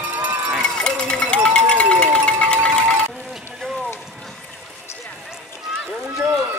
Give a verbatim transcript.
Here we go.